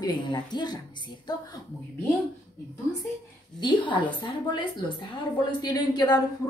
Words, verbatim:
viven en la tierra, ¿no es cierto? Muy bien. Entonces dijo a los árboles, los árboles tienen que dar fruto.